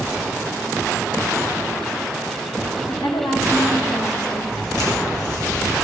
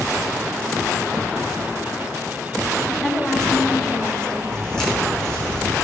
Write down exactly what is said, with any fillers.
At last naman, sir.